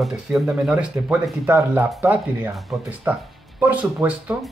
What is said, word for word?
protección de menores te puede quitar la patria potestad. Por supuesto,